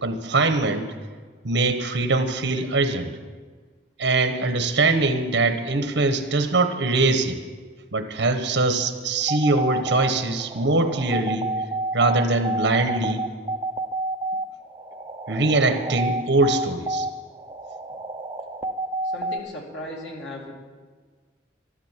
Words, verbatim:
confinement make freedom feel urgent, and understanding that influence does not erase it but helps us see our choices more clearly rather than blindly reenacting old stories. Something surprising I've